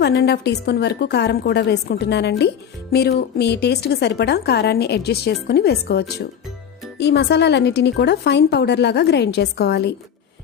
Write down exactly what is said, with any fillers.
One and half tea spoon వరకు కారం కూడా వేసుకుంటున్నానండి. మీరు మీ టేస్ట్కి సరిపడా కారాన్ని అడ్జస్ట్ చేసుకుని వేసుకోవచ్చు. ఈ మసాలాలన్నిటినీ కూడా ఫైన్ పౌడర్ లాగా గ్రైండ్ చేసుకోవాలి.